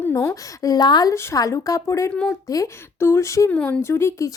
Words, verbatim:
লাল শালু কাপড়ের মধ্যে তুলসী মঞ্জুরি কিছু